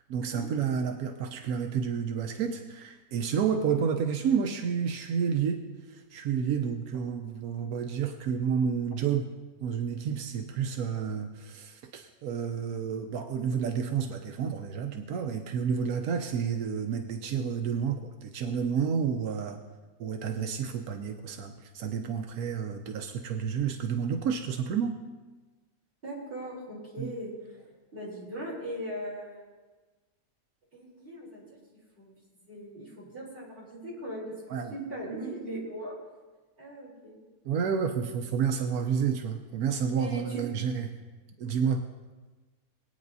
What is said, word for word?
Donc c'est un peu la, la particularité du, du basket. Et sinon, ouais, pour répondre à ta question, moi je suis, je suis ailier. Je suis ailier, donc euh, on va dire que moi, mon job dans une équipe, c'est plus euh, euh, bah, au niveau de la défense, bah, défendre déjà, d'une part. Et puis au niveau de l'attaque, c'est de mettre des tirs de loin, quoi. Des tirs de loin ou, euh, ou être agressif au panier, quoi. Ça, ça dépend après euh, de la structure du jeu et ce que demande le coach, tout simplement. D'accord, ok. Bah dis donc, et euh, ailier, on va dire qu'il faut viser, il faut bien savoir viser quand même, parce que si le Ouais. panier il est loin. Ah ok. Ouais, ouais, faut, faut- faut bien savoir viser, tu vois. Faut bien savoir Et euh, tu, gérer. Dis-moi.